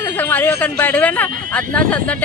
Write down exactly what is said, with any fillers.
Sa Mario kan bad na adna sadna